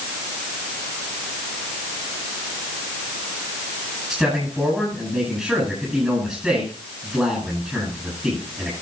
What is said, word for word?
Stepping forward and making sure there could be no mistake, Gladwin turned to the thief in a